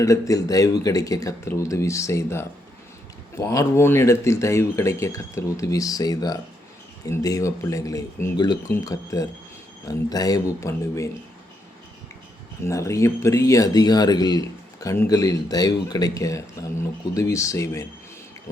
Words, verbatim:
இடத்தில் தயவு கிடைக்க கர்த்தர் உதவி செய்தார். பார்வோன் இடத்தில் தயவு கிடைக்க கர்த்தர் உதவி செய்தார். என் தெய்வ பிள்ளைகளை, உங்களுக்கும் கர்த்தர் நான் தயவு பண்ணுவேன். நிறைய பெரிய அதிகாரிகள் கண்களில் தயவு கிடைக்க நான் உனக்கு உதவி செய்வேன்.